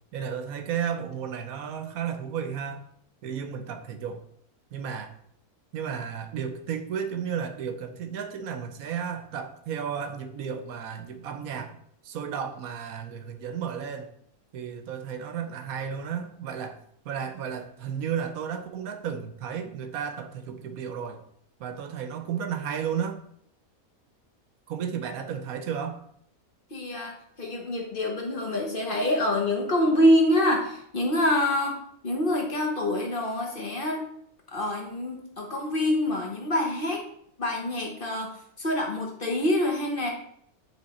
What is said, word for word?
Nên là tôi thấy cái bộ môn này nó khá là thú vị ha. Ví dụ mình tập thể dục, nhưng mà nhưng mà điều tiên quyết giống như là điều cần thiết nhất chính là mình sẽ tập theo nhịp điệu mà nhịp âm nhạc sôi động mà người hướng dẫn mở lên, thì tôi thấy nó rất là hay luôn á. Vậy là vậy là vậy là hình như là tôi đã cũng đã từng thấy người ta tập thể dục nhịp điệu rồi, và tôi thấy nó cũng rất là hay luôn á. Không biết thì bạn đã từng thấy chưa? Thì à, thể dục nhịp điệu bình thường mình sẽ thấy ở những công viên á, những à, những người cao tuổi đồ sẽ ở ở công viên mở những bài hát, bài nhạc à, sôi động một tí rồi hay nè,